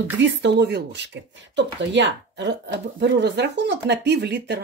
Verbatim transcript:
дві столові ложки. Тобто я беру розрахунок на пів літра